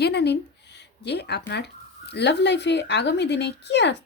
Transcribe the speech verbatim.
জেনে নিন যে আপনার লাভ লাইফে আগামী দিনে কী আসছে।